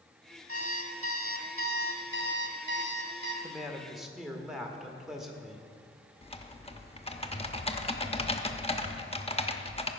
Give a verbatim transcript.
The man of the sneer laughed unpleasantly.